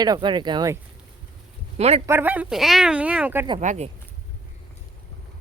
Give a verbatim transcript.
એડો કરે કે હોય મને પરવા એમ એમ કરતા ભાગે